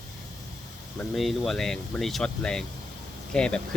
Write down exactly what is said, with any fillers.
มันไม่รั่วแรงมันไม่ช็อตแรงแค่แบบ